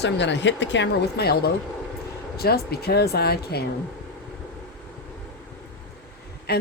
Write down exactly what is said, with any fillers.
So I'm going to hit the camera with my elbow just because I can.